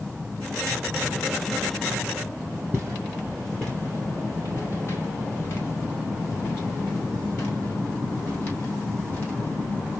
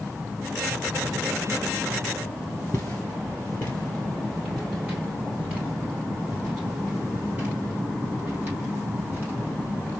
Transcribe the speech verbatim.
(no speech)